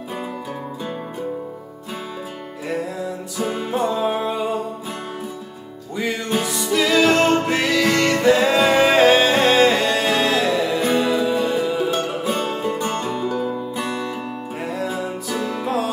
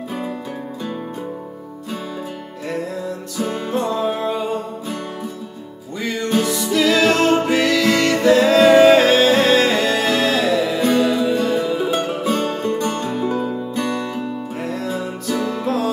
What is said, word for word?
And tomorrow we will still be there, and tomorrow